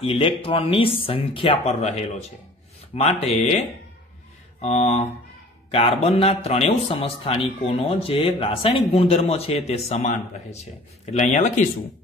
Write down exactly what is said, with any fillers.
ઇલેક્ટ્રોનની સંખ્યા પર રહેલો છે. માટે કાર્બનના ત્રણેય સમસ્થાનિકોનો જે રાસાયણિક ગુણધર્મ છે તે સમાન રહે છે. એટલે અહીંયા લખીશું